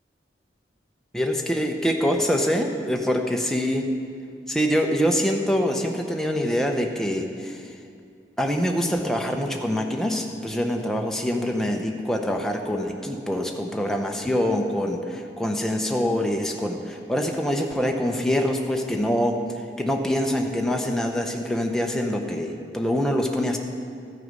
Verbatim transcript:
Vieras qué, qué cosas, ¿eh? Eh, Porque sí, sí, yo, yo siento, siempre he tenido una idea de que a mí me gusta trabajar mucho con máquinas, pues yo en el trabajo siempre me dedico a trabajar con equipos, con programación, con, con sensores, con, ahora sí como dicen por ahí, con fierros, pues que no, que no piensan, que no hacen nada, simplemente hacen lo que, pues lo uno los pone a hacer